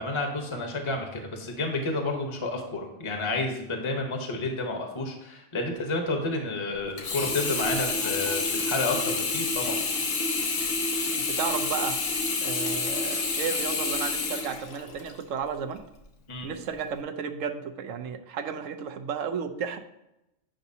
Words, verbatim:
انا بص انا هاشجع اعمل كده، بس جنب كده برضه مش هاوقّف كورة، يعني عايز ب دايمًا ماتش بالليل ده ما اوقّفوش، لإن أنت زي ما أنت قُلت لي إن الكورة بتفرق معانا في في الحرق أكتر بكتير طبعًا. أنت تعرف بقى آآ إيه الرياضة اللي أنا نفسي أرجع أكمّلها تاني، أنا كنت بالعبها زمان، إمم. نفسي أرجع أكمّلها تاني بجد، وك يعني حاجة من الحاجات اللي باحبها أوي وبتحرق.